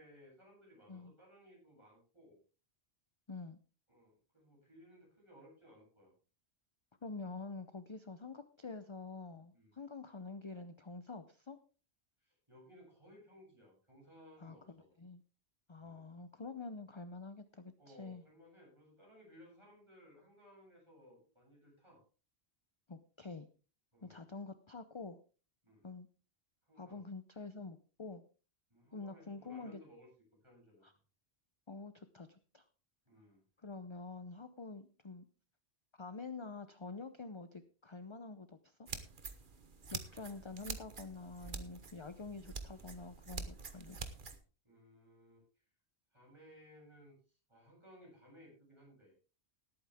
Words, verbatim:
네, 사람들이 많아서 응, 따릉이도 많고, 응. 음, 그래서 뭐 빌리는데 크게 어렵진 않을 거야. 그러면 거기서 삼각지에서 음. 한강 가는 길에는 경사 없어? 여기는 거의 평지야. 경사는 아, 그래. 없어. 어, 아, 그러면은 갈만하겠다, 어, 그치? 갈만해. 그래서 따릉이 빌려서 사람들 한강에서 많이들 타. 오케이. 그럼 어, 자전거 타고, 음, 음, 밥은 한강. 근처에서 먹고, 음, 그럼 나 한강에서 또 궁금한 게, 라면도 먹을 수 있고, 편의점에서. 어, 좋다, 좋다. 음, 그러면 하고 좀, 밤에나 저녁에 뭐 어디 갈 만한 곳 없어? 맥주 한잔 한다거나 아니면 좀 야경이 좋다거나 그런 곳 아니면. 음, 밤에는, 아, 한강이 밤에 예쁘긴 한데.